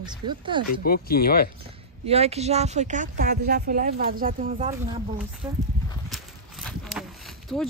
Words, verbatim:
Viu tanto? Tem pouquinho, olha. E olha que já foi catado, já foi levado, já tem umas alinhas na bolsa. Olha, tudo.